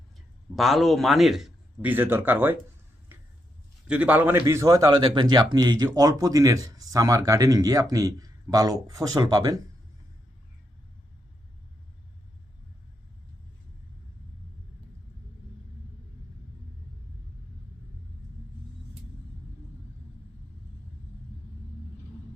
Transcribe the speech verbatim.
ভালো মানের বীজের দরকার হয়। যদি ভালো মানের বীজ হয় তাহলে দেখবেন যে আপনি এই যে অল্প দিনের সামার গার্ডেনিংয়ে আপনি ভালো ফসল পাবেন।